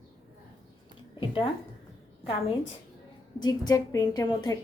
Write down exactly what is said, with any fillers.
এটা কামিজ জিগজ্যাগ প্রিন্টের মধ্যে